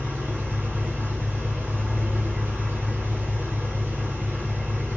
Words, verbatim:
(no speech)